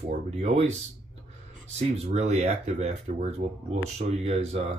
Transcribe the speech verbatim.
before, but he always seems really active afterwards. We'll, we'll show you guys uh,